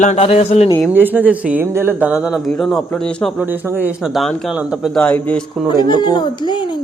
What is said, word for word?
అంటారు అసలు నేను ఏం చేసినా చేసి ఏం చేయలేదు. దాని దాని వీడియోను అప్లోడ్ చేసిన అప్లోడ్ చేసినాక చేసిన దానికి వాళ్ళు అంత పెద్ద హైప్ చేసుకున్నాడు ఎందుకు?